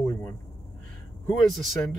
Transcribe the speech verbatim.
Holy One, who has ascended